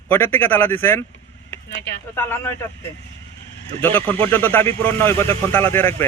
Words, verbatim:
কয়টার থেকে তালা দিছেন? নয়টা। তো তালা নয়টাতে। যতক্ষণ পর্যন্ত দাবি পূরণ না হয় ততক্ষণ তালা দিয়ে রাখবেন।